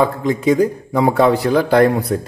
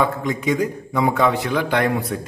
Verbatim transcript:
click ചെയ്ത് നമുക്ക് ആവശ്യമുള്ള ടൈമും സെറ്റ്